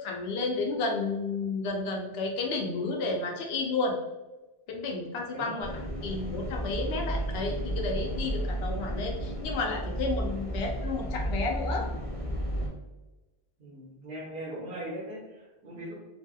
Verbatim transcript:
hẳn lên đến gần gần gần cái cái đỉnh núi để mà check in luôn. Cái đỉnh Phan Xipang mà phải kỳ bốn trăm mấy mét lại đấy, thì cái đấy đi được cả tàu hỏa lên, nhưng mà lại phải thêm một vé, một chặng vé nữa. Ừ, nghe nghe cũng hay đấy. Thế ví dụ